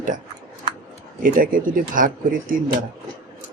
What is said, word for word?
এটা এটাকে যদি ভাগ করি তিন দ্বারা